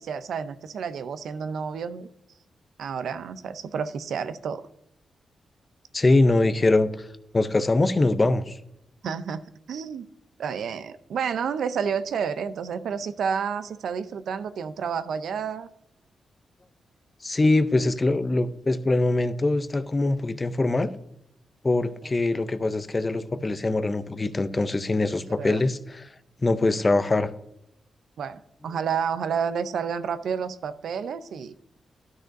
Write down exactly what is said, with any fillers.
ya, ¿sabes? No es que se la llevó siendo novios, ahora, ¿sabes? Súper oficiales todo. Sí, no dijeron, nos casamos y nos vamos. Está bien. Bueno, le salió chévere, entonces, pero si está, si está disfrutando, tiene un trabajo allá. Sí, pues es que lo, lo- pues por el momento está como un poquito informal, porque lo que pasa es que allá los papeles se demoran un poquito, entonces sin esos Pero, papeles no puedes trabajar. bueno, ojalá, ojalá le salgan rápido los papeles y,